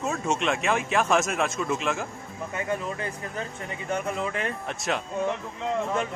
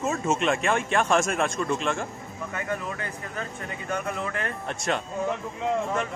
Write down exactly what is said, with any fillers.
राजकोट ढोकला, क्या भाई क्या खास है राजकोट ढोकला का? मकाई का लोट है इसके अंदर, चने की दाल का लोट है। अच्छा।